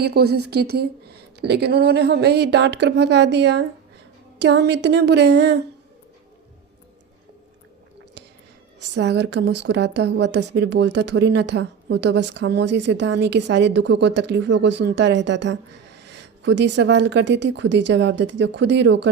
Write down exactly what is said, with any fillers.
की कोशिश की थी, लेकिन उन्होंने हमें ही डांट कर भगा दिया। क्या हम इतने बुरे हैं? सागर का मुस्कुराता हुआ तस्वीर बोलता थोड़ी न था, वो तो बस खामोशी से दानी के सारे दुखों को तकलीफ़ों को सुनता रहता था। खुद ही सवाल करती थी, खुद ही जवाब देती थी, खुद ही रोकर